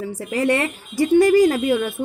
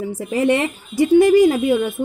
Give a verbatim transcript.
से पहले जितने भी नबी और रसूल